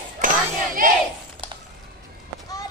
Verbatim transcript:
On your list.